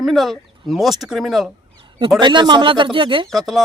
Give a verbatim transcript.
criminal most criminal ਬੜਾ ਪਹਿਲਾ ਮਾਮਲਾ ਦਰਜ ਹੈ ਅੱਗੇ ਕਤਲ